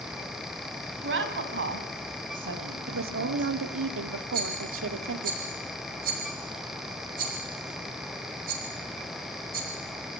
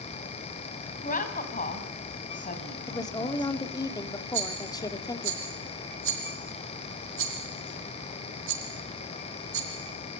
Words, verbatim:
Grandpapa, said he. It was only on the evening before that she had attempted